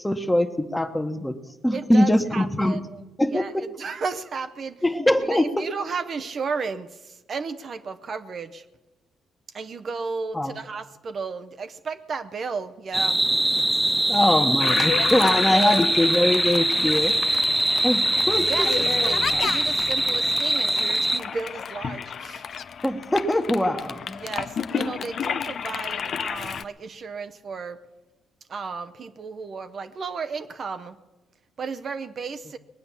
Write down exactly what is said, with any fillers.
so sure it, it happens, but It you does just confirmed. happen. Yeah, it does happen. Like, if you don't have insurance, any type of coverage, and you go to the Oh, hospital, expect that bill. Yeah. oh my God. And I had it a very, very clear. Yeah, it's it could be the simplest thing, and your your bill is large. Wow. Yes, you know they do provide um, like insurance for um, people who are like lower income, but it's very basic.